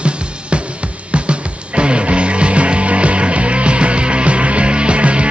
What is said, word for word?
(no speech)